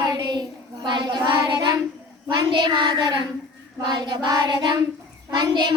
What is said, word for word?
வாழ்க பாரதம் வந்தே மாதரம் வாழ்க பாரதம் வந்தே